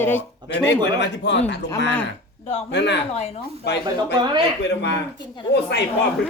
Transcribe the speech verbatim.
จะได้ชุ่มกล้วยน้ำว้าที่พ่อตัดลงมาดอกมันอร่อยเนาะใบใบกล้วยน้ำว้าโอ้ใส่พ่อ